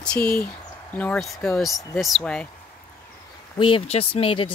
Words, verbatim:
T north goes this way. We have just made a